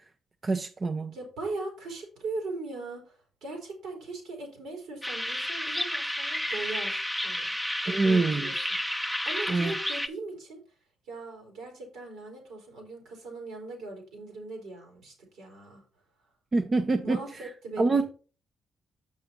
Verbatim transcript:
Kaşıkla mı? Ya bayağı kaşıklıyorum ya. Gerçekten keşke ekmeğe sürsem. İnsan bir zaman sonra doyar. Hani ekmeğe Hmm. yiyorsun. Ama Evet. direkt yediğim için ya gerçekten lanet olsun. O gün kasanın yanında gördük. İndirimde diye almıştık ya. Mahvetti beni. Ama